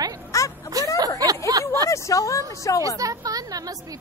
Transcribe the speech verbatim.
Right? Uh, whatever. if, if you want to show them, show them. Is that fun? That must be